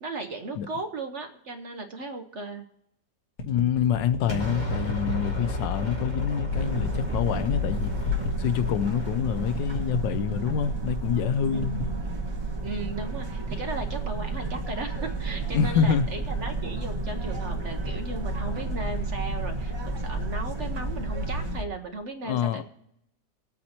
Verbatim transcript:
Nó là dạng nước Đ- cốt luôn á, cho nên là tôi thấy ok. Ừ, nhưng mà an toàn không? Tại vì nhiều khi sợ nó có dính mấy cái như là chất bảo quản á, tại vì suy cho cùng nó cũng là mấy cái gia vị mà đúng không? Đây cũng dễ hư. Ừ, đúng rồi, thì cái đó là chất bảo quản là chắc rồi đó. Cho nên là ý là nó chỉ dùng trong trường hợp là kiểu như mình không biết nêm sao, rồi mình sợ nấu cái mắm mình không chắc, hay là mình không biết nêm sao, Ờ, tại